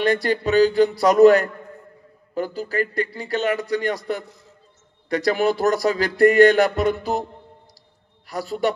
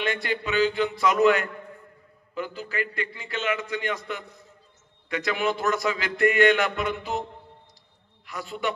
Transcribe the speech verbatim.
प्रयोजन चालू आहे, परंतु काही टेक्निकल अडचणी असतात त्याच्यामुळे थोडासा व्यत्यय यायला, परंतु हा सुद्धा